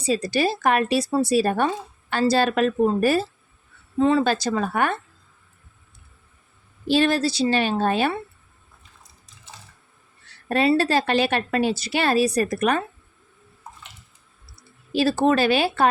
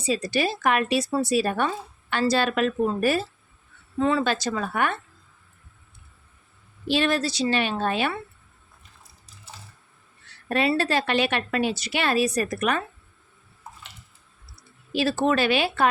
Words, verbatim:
சேர்த்துட்டு கால் டீஸ்பூன் சீரகம், அஞ்சாறு பல் பூண்டு, மூணு பச்சை மிளகா, இருபது சின்ன வெங்காயம், ரெண்டு தக்காளியை கட் பண்ணி வச்சுருக்கேன், அதையும் சேர்த்துக்கலாம். இது கூடவே